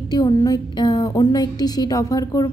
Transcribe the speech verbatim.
একটি অন্য অন্য একটি শীট অফার করব।